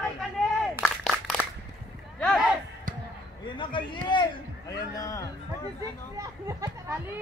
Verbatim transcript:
Yes! Ayan na, Khalil! Ayan na.